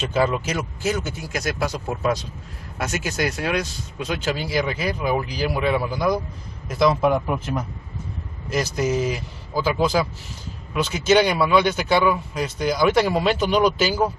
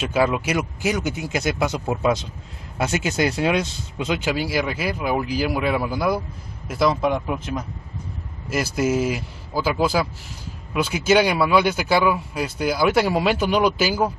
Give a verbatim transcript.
checarlo, qué es lo, qué es lo que tienen que hacer paso por paso. Así que señores, pues soy Chavín R G, Raúl Guillermo Herrera Maldonado. Estamos para la próxima. Este, otra cosa, los que quieran el manual de este carro, este, ahorita en el momento no lo tengo,